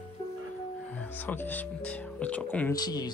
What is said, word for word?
서 계시면 돼요. 조금 움직이기